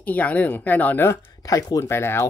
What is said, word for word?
อีกอย่างหนึ่งแน่นอนเนอะไทคูนไปแล้ว